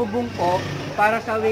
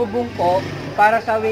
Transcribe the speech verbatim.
Bubong po para sa